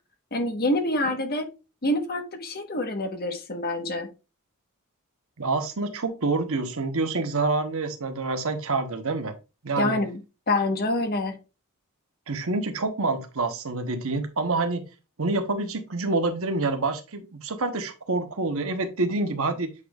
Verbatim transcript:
Yani, yeni bir yerde de yeni farklı bir şey de öğrenebilirsin bence. Aslında çok doğru diyorsun. Diyorsun ki zararın neresine dönersen kârdır, değil mi? Yani Yani, bence öyle. düşününce çok mantıklı aslında dediğin ama, hani, bunu yapabilecek gücüm olabilir mi? Yani başka bu sefer de şu korku oluyor. Evet, dediğin gibi hadi